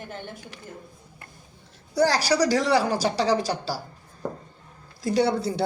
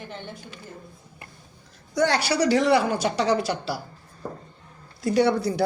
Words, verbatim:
তো একসাথে ঢেলে রাখো না, চারটা কাপে চারটা, তিনটা কাপে তিনটা।